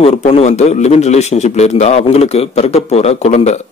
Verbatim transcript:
ஒரு பொண்ணு வந்து லிவிங் ரிலேஷன்ஷிப்ல இருந்தா அவங்களுக்கு பிறக்க போற குழந்தை